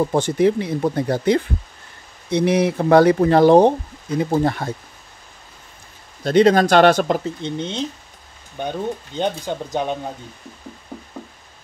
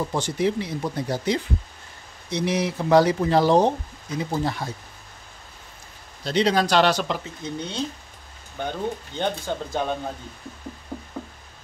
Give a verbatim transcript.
positif, ini input negatif. Ini kembali punya low, ini punya high. Jadi dengan cara seperti ini baru dia bisa berjalan lagi.